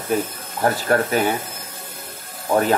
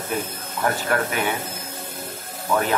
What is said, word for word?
खर्च करते हैं और